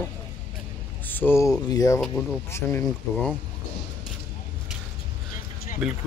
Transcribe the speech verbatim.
So we have a good option in Gurgaon. बिल्कुल